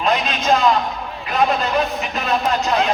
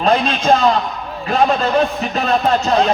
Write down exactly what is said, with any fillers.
मैनीच्या ग्रामदैवत सिद्धनाथाच्या